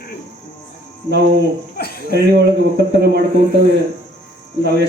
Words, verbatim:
ನಾವು ಹಳ್ಳಿ ಒಳಗೆ ಒಕ್ಕಲ್ತನ ಮಾಡ್ಕೊಂತ ನಾವು